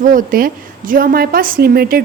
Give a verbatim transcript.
वो होते हैं जो हमारे पास लिमिटेड